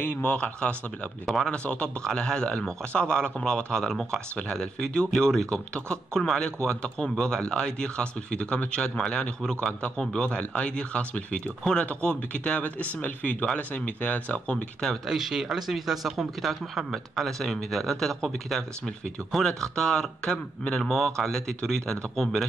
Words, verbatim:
أي المواقع الخاصة بالابليكيشن. طبعا أنا سأطبق على هذا الموقع، سأضع لكم رابط هذا الموقع أسفل هذا الفيديو لأريكم. كل ما عليك هو أن تقوم بوضع الاي دي الخاص بالفيديو، كما تشاهدون الآن يخبرك أن تقوم بوضع الاي دي الخاص بالفيديو. هنا تقوم بكتابة اسم الفيديو، على سبيل المثال سأقوم بكتابة أي شيء، على سبيل المثال سأقوم بكتابة محمد، على سبيل المثال أنت تقوم بكتابة اسم الفيديو. هنا تختار كم من المواقع التي تريد أن تقوم بنشر